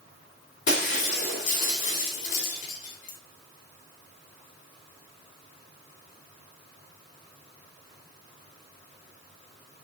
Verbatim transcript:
(no speech)